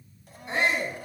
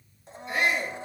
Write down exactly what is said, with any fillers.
(no speech)